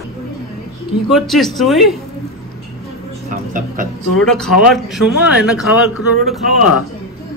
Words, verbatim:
কি করছিস তুই? তোর ওটা খাওয়ার সময় না খাওয়ার তোর ওটা খাওয়া?